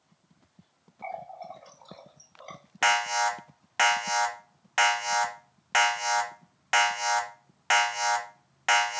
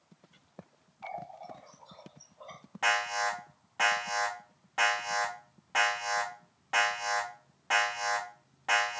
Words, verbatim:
(no speech)